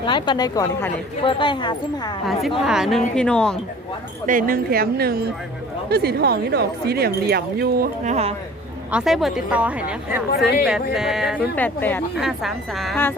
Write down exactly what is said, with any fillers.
ไล่ปันได้ก่อนค่ะนี่เปิดไปหาสิบหาหาสิบหาหนึ่งพี่น้องได้หนึ่งแถมหนึ่งคือสีทองนี่ดอกสีเหลี่ยมเหลี่ยมอยู่นะคะเอาใส่เบอร์ติดต่อให้เนี่ยค่ะศูนย์แปดแปดศูนย์แปดแปดห้าสามสามห้า